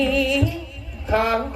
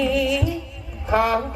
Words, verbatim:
ค้าง